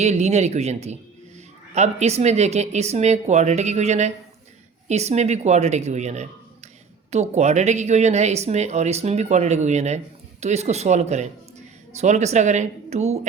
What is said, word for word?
ये linear equation थी। अब इसमें देखें, इसमें क्वाड्रेटिक इक्वेशन है, इसमें भी क्वाड्रेटिक इक्वेशन है। तो क्वाड्रेटिक इक्वेशन है इसमें और इसमें भी क्वाड्रेटिक इक्वेशन है, तो इसको सॉल्व करें। सॉल्व किस तरह करें, टू